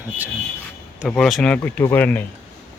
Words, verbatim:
আচ্ছা, তো পড়াশোনা একটু করেন নাই?